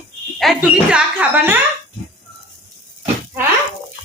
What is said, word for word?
তুমি চা খাবা না? হ্যাঁ